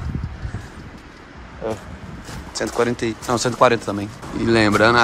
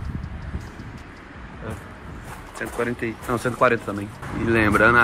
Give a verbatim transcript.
É. cento e quarenta, não, cento e quarenta também. E lembrando,